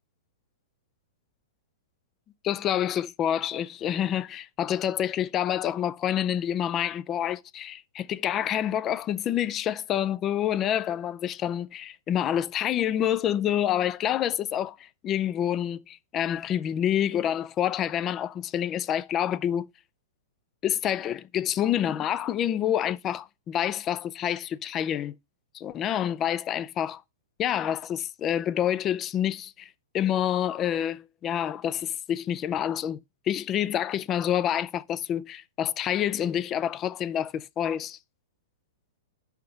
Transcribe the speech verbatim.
Das glaube ich sofort. Ich äh, hatte tatsächlich damals auch mal Freundinnen, die immer meinten, boah, ich hätte gar keinen Bock auf eine Zwillingsschwester und so, ne, weil man sich dann immer alles teilen muss und so. Aber ich glaube, es ist auch irgendwo ein ähm, Privileg oder ein Vorteil, wenn man auch ein Zwilling ist, weil ich glaube, du bist halt gezwungenermaßen irgendwo einfach weißt, was es heißt zu teilen. So, ne? Und weißt einfach, ja, was es äh, bedeutet, nicht immer, äh, ja, dass es sich nicht immer alles um dich dreht, sag ich mal so, aber einfach, dass du was teilst und dich aber trotzdem dafür freust.